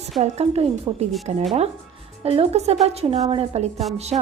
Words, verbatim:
Welcome to info TV Kannada. Lok Sabha ಚುನಾವಣೆ ಫಲಿತಾಂಶ